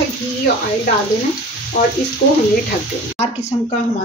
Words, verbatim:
घी या ऑयल डाल देना और इसको हमने ढक देना। हर किस्म का हमारा